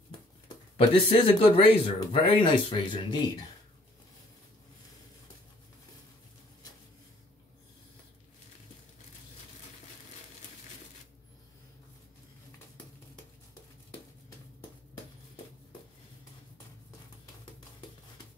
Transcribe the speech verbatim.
But this is a good razor. A very nice razor indeed.